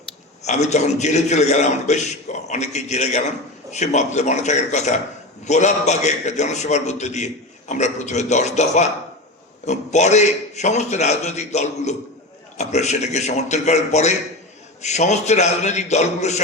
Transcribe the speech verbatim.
আমি তখন জেলে চলে গেলাম, বেশ অনেকেই জেলে গেলাম। সে আপনাদের মনে থাকার কথা, গোলাপবাগে একটা জনসভার মধ্যে দিয়ে আমরা প্রথমে দশ দফা এবং পরে সমস্ত রাজনৈতিক দলগুলো আপনারা সেটাকে সমর্থন করেন। পরে সমস্ত রাজনৈতিক দলগুলোর